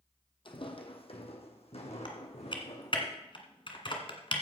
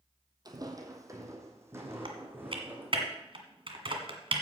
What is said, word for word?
(no speech)